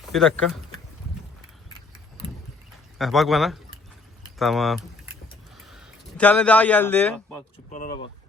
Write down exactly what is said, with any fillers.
Bir dakika. Heh, bak bana. Tamam. Bir tane daha geldi. Bak bak, bak çupralara bak.